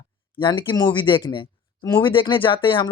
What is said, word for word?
यानी कि मूवी देखने। तो मूवी देखने जाते हैं हम